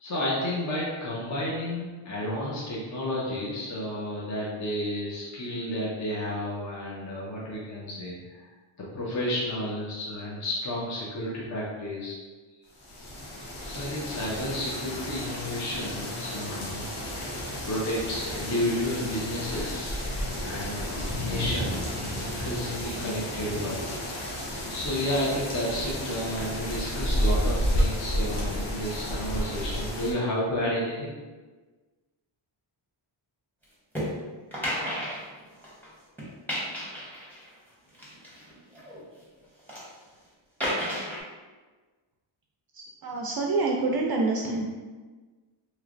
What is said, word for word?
So I think by combining advanced technologies uh, that they skill that they have, and uh, what we can say, the professionals and strong security practice. So I think cybersecurity innovations uh, protects individual businesses and uh, nation increasingly connected world. So yeah, I think that's it. Um, and we discussed a lot of things uh, in this conversation. Do you have to add anything? Uh, sorry, I couldn't understand.